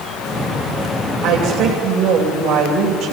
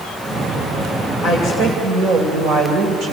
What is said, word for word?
I expect you know who I will choose.